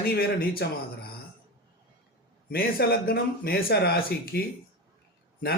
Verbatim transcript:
சனி வேற நீச்சமாகிறான். மேச லக்னம் மேச ராசிக்கு